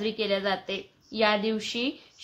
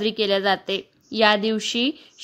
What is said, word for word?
साजरी केली जाते। या दिवशी